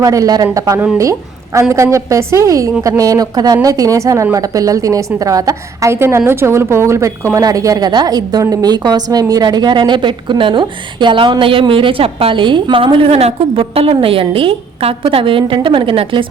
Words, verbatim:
వాడు వెళ్ళారంట పనుండి, అందుకని చెప్పేసి ఇంకా నేను ఒక్కదాన్నే తినేసాను అనమాట పిల్లలు తినేసిన తర్వాత. అయితే నన్ను చెవులు పోగులు పెట్టుకోమని అడిగారు కదా, ఇద్దండి మీకోసమే, మీరు అడిగారనే పెట్టుకున్నాను. ఎలా ఉన్నాయో మీరే చెప్పాలి. మామూలుగా నాకు బుట్టలు ఉన్నాయండి, కాకపోతే అవి ఏంటంటే మనకి నెక్లెస్